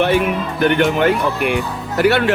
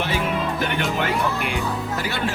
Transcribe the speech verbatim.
Aing dari dalam aing. Oke. Tadi kan udah